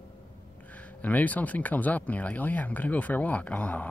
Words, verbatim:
And maybe something comes up and you're like, oh yeah, I'm gonna go for a walk. Oh,